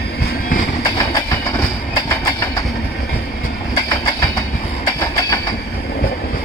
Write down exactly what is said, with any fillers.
(no speech)